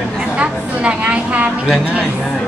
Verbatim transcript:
ก็ดูแลง่ายแค่ไม่ ดูแลง่ายง่าย